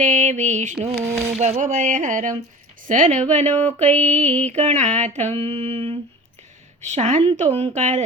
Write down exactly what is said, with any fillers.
Vishnu भवभयहरं सर्वलोकैकनाथं शान्तोंकार